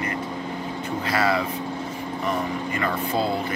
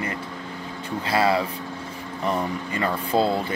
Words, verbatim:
to have um, in our fold